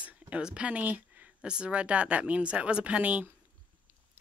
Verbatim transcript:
it was a penny. This is a red dot. That means that was a penny.